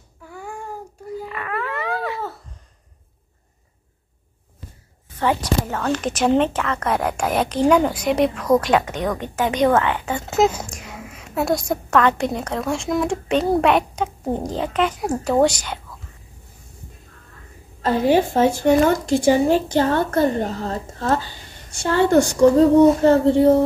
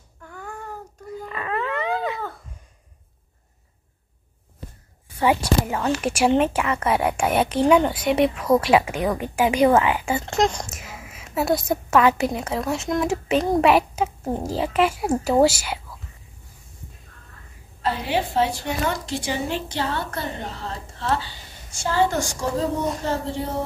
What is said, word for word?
First melon kitchen में क्या कर रहा था, यकीनन उसे भी भूख लग रही होगी तभी वो आया था। मैं तो उससे बात भी नहीं करूँगा, उसने मुझे पिंक बैग तक नहीं दिया, कैसा दोस्त है वो। अरे फर्स्ट मेलॉन किचन में क्या कर रहा था, शायद उसको भी भूख लग रही हो।